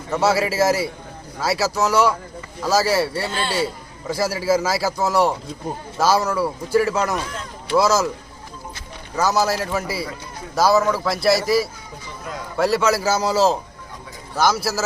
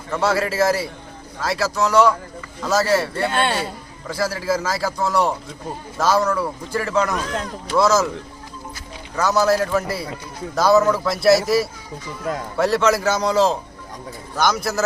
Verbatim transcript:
ప్రభాకర్ రెడ్డి గారి నాయకత్వంలో అలాగే వేమిరెడ్డి ప్రశాంత్ రెడ్డి గారి నాయకత్వంలో దావనుడు బుచ్చిరెడ్డిపాడు రూరల్ గ్రామాలైనటువంటి దావనమడుగు పంచాయతీ పల్లిపాలెం గ్రామంలో రామచంద్ర